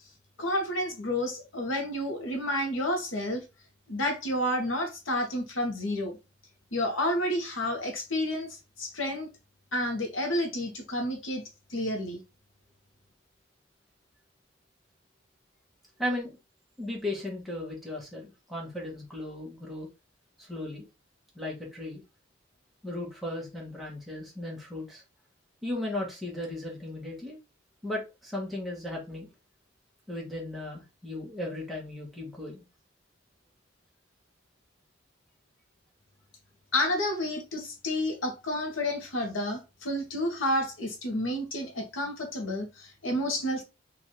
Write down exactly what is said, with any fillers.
Confidence grows when you remind yourself that you are not starting from zero. You already have experience, strength, and the ability to communicate clearly. I mean, be patient uh, with yourself. Confidence grow, grow slowly, like a tree. Root first, then branches, then fruits. You may not see the result immediately, but something is happening within uh, you every time you keep going. Another way to stay a confident for the full two hours is to maintain a comfortable emotional